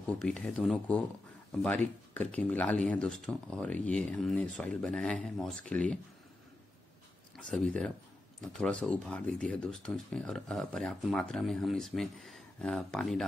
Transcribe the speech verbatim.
Cocopeat है, दोनों को बारीक करके मिला लिए हैं दोस्तों। और ये हमने सॉइल बनाया है मॉस के लिए सभी तरफ। थोड़ा सा उभार दे दिया है दोस्तों इसमें, और पर्याप्त मात्रा में हम इसमें पानी डाल